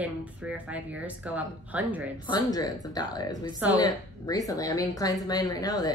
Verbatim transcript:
in three or five years go up hundreds. Hundreds of dollars. We've so, seen it recently. I mean, clients of mine right now that